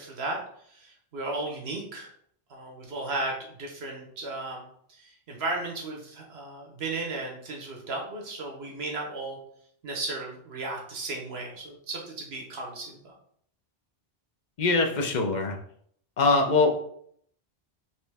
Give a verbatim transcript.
for that. We are all unique. Uh, we've all had different um, environments we've uh, been in and things we've dealt with, so we may not all necessarily react the same way. So it's something to be cognizant about. Yeah, for sure. Uh, well,